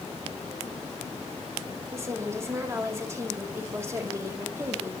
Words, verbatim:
Listen, it is not always attainable before certain meeting or period.